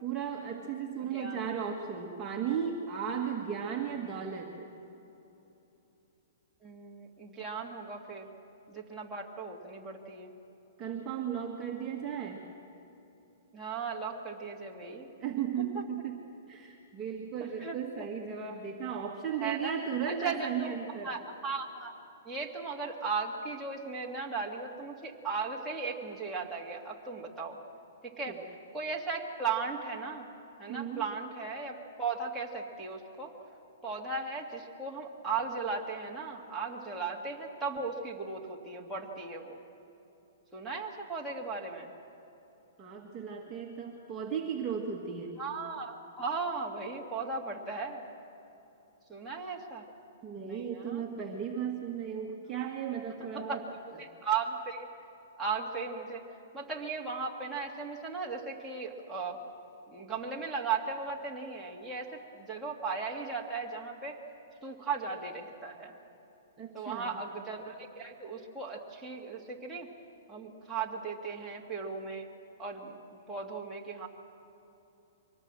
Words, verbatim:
पूरा अच्छे से सुनो। चार ऑप्शन, पानी, आग, ज्ञान या दौलत। ज्ञान होगा फिर, जितना बांटो उतनी बढ़ती है। कंफर्म, लॉक कर दिया जाए? हाँ लॉक कर दिया जाए भाई। बिल्कुल बिल्कुल सही जवाब। देखा, ऑप्शन दे दिया तुरंत। अच्छा तुम, हाँ, हाँ, ये तुम अगर आग की जो इसमें ना डाली हो तो मुझे आग से ही एक मुझे याद आ गया। अब तुम बताओ, ठीक है? ठीक। कोई ऐसा एक प्लांट है ना, है ना, हम्म। प्लांट है या पौधा कह सकती है उसको, पौधा है जिसको हम आग जलाते हैं ना, आग जलाते हैं तब वो उसकी ग्रोथ होती है, बढ़ती है वो। सुना है ऐसे पौधे के बारे में? आग जलाते हैं तब पौधे की ग्रोथ होती है? हाँ हाँ भाई, पौधा बढ़ता है। सुना है ऐसा? नहीं, नहीं ये तो मैं ना। पहली बार सुन रही हूँ। क्या है मतलब, थोड़ा बहुत? मुझे आग से आग से ही मुझे मतलब ये वहां पे ना ऐसे मुझे ना जैसे कि अ, गमले में लगाते वगाते नहीं है, ये ऐसे जगह पाया ही जाता है जहाँ पे सूखा ज्यादा रहता है। तो अच्छा। वहां जनरली क्या है कि उसको अच्छी जैसे कि नहीं, हम खाद देते हैं पेड़ों में और पौधों में कि हाँ